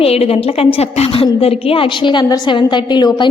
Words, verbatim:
ఏడు గంటలకు అని చెప్పాము అందరికీ. యాక్చువల్గా అందరు సెవెన్ థర్టీ లోపు